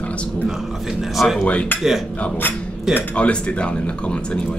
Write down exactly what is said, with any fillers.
That's cool. No, I think that's Either it. way. Yeah. Either way. Yeah. I'll list it down in the comments anyway.